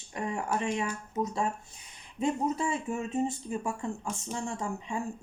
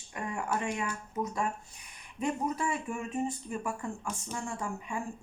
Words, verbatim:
e, araya burada. Ve burada gördüğünüz gibi bakın aslan adam hem